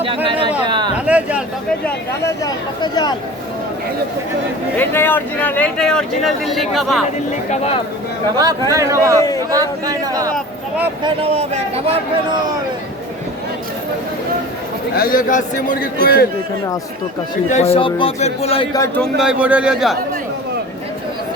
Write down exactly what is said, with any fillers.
এইটাই অরিজিনাল, এইটাই অরিজিনাল দিল্লি কাবাব। দিল্লি কাবাব, কাবাব খায় নবাব, কাবাব খায় নবাব, কাবাব খায় নবাব, কাবাব খায় নবাব। এই যে কাশি মুরগি কই এখানে আস্ত কাশি, এই সব বাপের পোলাই কাই ঠোঙ্গাই বড়ে লিয়ে যায়।